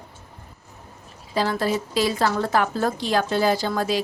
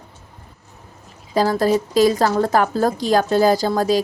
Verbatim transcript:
त्यानंतर हे तेल चांगलं तापलं की आपल्याला याच्यामध्ये